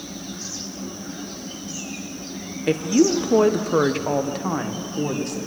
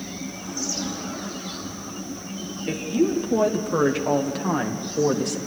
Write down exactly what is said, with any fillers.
If you employ the purge all the time, or the